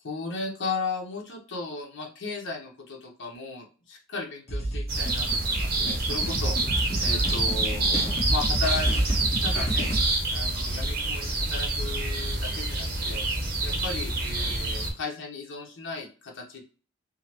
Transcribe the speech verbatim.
これからもうちょっと、ま、経済のこととかもしっかり勉強していきたいなと思いますね。それこそ、えっと、ま、働いただね、あの、やみくもに働くだけじゃなくて、やっぱり、ええ、会社に依存しない形